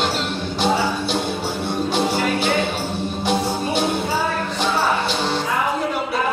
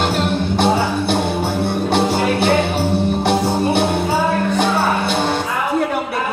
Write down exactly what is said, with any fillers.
(no speech)